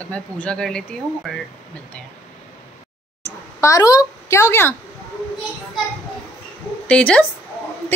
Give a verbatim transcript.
मैं पूजा कर लेती हूँ और मिलते हैं। पारू क्या हो गया? तेजस